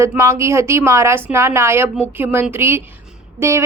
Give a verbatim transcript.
માંગી હતી. મહારાષ્ટ્રના નાયબ મુખ્યમંત્રી દેવે